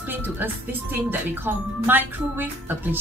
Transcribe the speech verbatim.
explain to us this thing that we call microwave ablation.